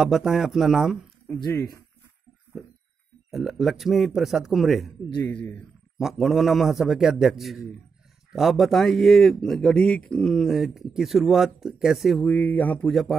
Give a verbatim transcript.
आप बताएं अपना नाम। जी लक्ष्मी प्रसाद कुमरे। जी जी गोंडवाना महासभा के अध्यक्ष। जी तो आप बताएं ये गढ़ी की शुरुआत कैसे हुई, यहाँ पूजा पाठ